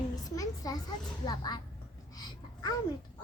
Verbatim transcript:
This man rasa delapan. Amit